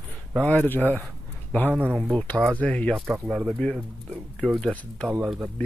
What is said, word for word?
Ve ayrıca lahananın bu taze yapraklarda bir gövdesi dallarda bir